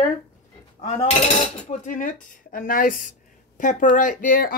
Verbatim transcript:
And all I have to put in it, a nice pepper right there.